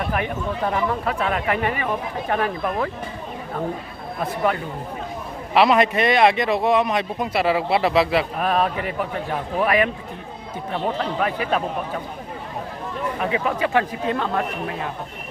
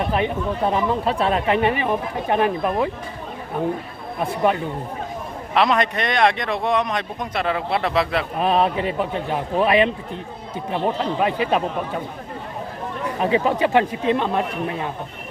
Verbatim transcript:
Kaya ang taramang khachara kainani om khachara ni bawoi ang asiba lu. Ama hai khe age rogo ama hai bufang chara rok bada bagjak. Ah age bagjak ja ko ayam ti ti promote ni bai se ta bagjak. Age bagjak pan si pema ma chumaya.